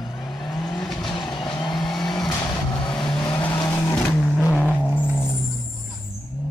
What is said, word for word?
(no speech)